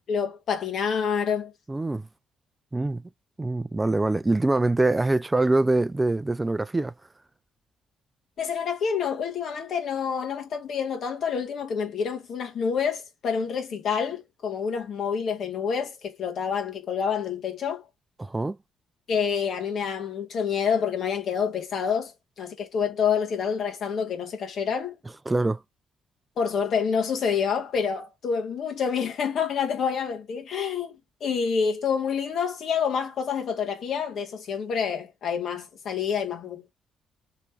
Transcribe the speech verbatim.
lo, patinar. Mm, mm, mm, vale, vale. ¿Y últimamente has hecho algo de, de, de escenografía? De escenografía no, últimamente no, no me están pidiendo tanto. Lo último que me pidieron fue unas nubes para un recital, como unos móviles de nubes que flotaban, que colgaban del techo, Ajá. que a mí me da mucho miedo porque me habían quedado pesados. Así que estuve todo el recital rezando que no se cayeran. Claro. Por suerte no sucedió, pero tuve mucho miedo, no te voy a mentir. Y estuvo muy lindo. Sí hago más cosas de fotografía, de eso siempre hay más salida, hay más